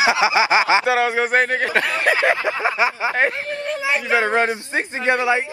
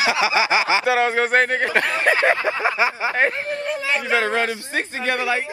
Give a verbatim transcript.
I thought I was gonna say, nigga. Hey, you better run them sticks together like.